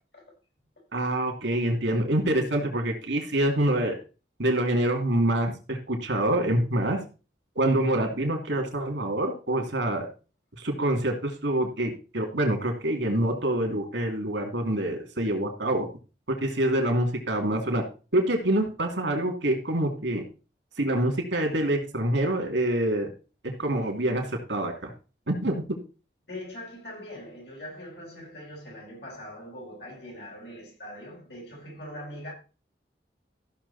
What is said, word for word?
Ah, ok, entiendo. Interesante, porque aquí sí es uno de, de los géneros más escuchados. Es más, cuando Morat vino aquí a El Salvador, o sea, su concierto estuvo que, creo- bueno, creo que llenó todo el, lu- el lugar donde se llevó a cabo, porque sí es de la música más sonada. Creo que aquí nos pasa algo que es como que si la música es del extranjero, eh, es como bien aceptada acá. De hecho, aquí también, eh, yo ya fui al concierto de ellos el año pasado en Bogotá y llenaron el estadio. De hecho, fui con una amiga